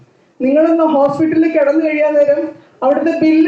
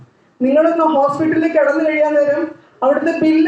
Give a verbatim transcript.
നിങ്ങളൊന്ന് ഹോസ്പിറ്റലിൽ കിടന്നു കഴിയാൻ നേരം അവിടുത്തെ ബില്ല്